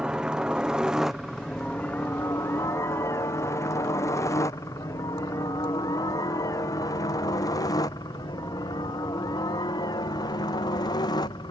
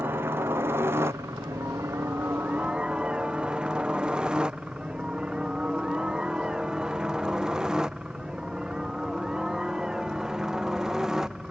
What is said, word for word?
(no speech)